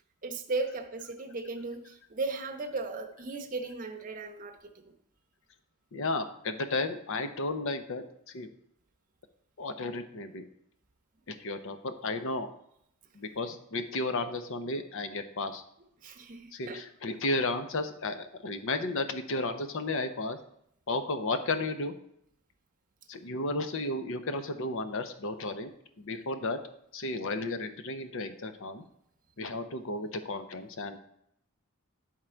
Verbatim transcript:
It's their capacity. They can do. They have that. Uh, he's getting one hundred. I'm not getting. Yeah, at the time I told like that. See, whatever it may be, if you're topper, I know because with your answers only I get passed. See, with your answers, uh, imagine that with your answers only I pass. How come? What can you do? So you are also you you can also do wonders. Don't worry. Before that, see, while we are entering into exam hall, we have to go with the conference and